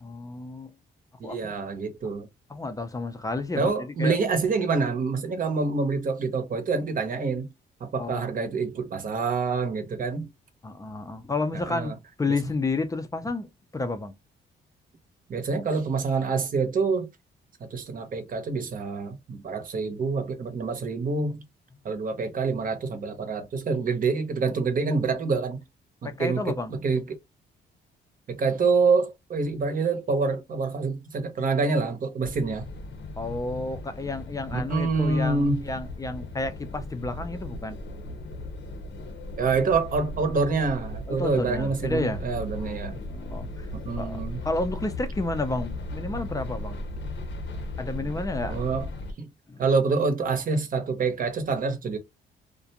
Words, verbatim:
Oh, aku aku Iya gitu. aku nggak tahu sama sekali sih Tahu Mas. Jadi kayak belinya aslinya gimana? Maksudnya kalau mau mau beli to- di toko itu nanti ditanyain apakah oh, harga itu ikut pasang gitu kan? uh, uh, uh. Kalau Nah, misalkan eh, beli terus sendiri terus pasang berapa Bang? biasanya kalau pemasangan A C itu satu setengah P K itu bisa empat ratus ribu, tapi enam belas ribu. Kalau dua P K lima ratus sampai delapan ratus kan gede, tergantung gede kan berat juga kan. P K Makin itu apa ke- Bang? makin P K itu oh, ibaratnya itu power power tenaganya lah untuk mesinnya. Oh, kak yang yang anu itu yang Mm-mm. yang yang kayak kipas di belakang itu bukan? Ya itu out- out- outdoornya, itu Itu tuh outdoornya. ibaratnya mesin Beda ya? ya outdoornya ya. Oh. Ka- Mm-mm. Kalau untuk listrik gimana Bang? Minimal berapa Bang? Ada minimalnya nggak? Oh, kalau untuk untuk A C satu P K itu standar satu juta,